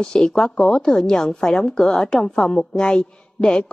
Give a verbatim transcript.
sĩ quá cố thừa nhận phải đóng cửa ở trong phòng một ngày để